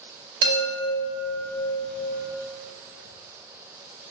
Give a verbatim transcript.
(no speech)